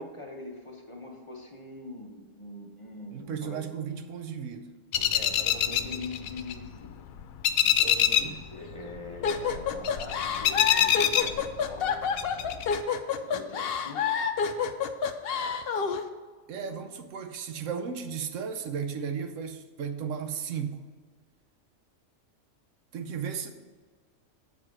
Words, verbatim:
o cara ele fosse, como se fosse um... Um, um, um personagem com vinte pontos de vida. É, é, vamos supor que se tiver um de distância da artilharia vai, vai tomar cinco. Tem que ver se...